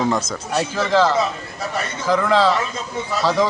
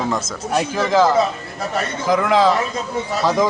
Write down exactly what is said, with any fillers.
ఉన్నారు సార్. యాక్చువల్గా కరోనా పదో